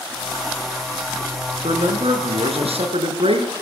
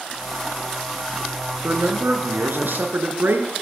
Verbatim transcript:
The number of years has suffered a great